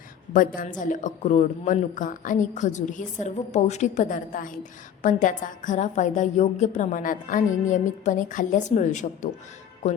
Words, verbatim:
बदाम झालं, अक्रोड, मनुका आणि खजूर हे सर्व पौष्टिक पदार्थ आहेत, पण त्याचा खरा फायदा योग्य प्रमाणात आणि नियमितपणे खाल्ल्यास मिळू शकतो.